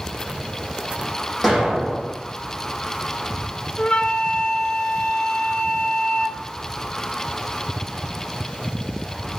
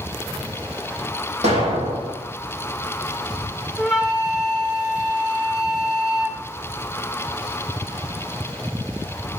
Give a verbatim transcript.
(no speech)